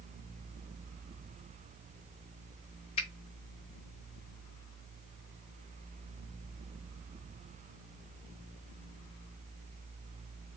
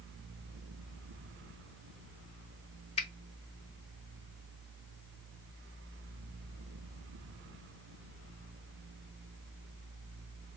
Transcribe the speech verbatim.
(no speech)